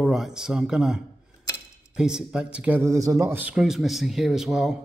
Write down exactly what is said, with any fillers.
All right, so I'm going to piece it back together. There's a lot of screws missing here as well.